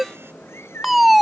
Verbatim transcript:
(no speech)